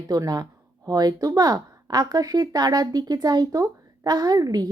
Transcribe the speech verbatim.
তো না, হয়তো বা আকাশের তারার দিকে চাইতো। তাহার গৃহে